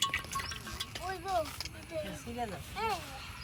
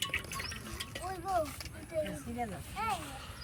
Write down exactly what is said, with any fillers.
ঠিক আছে।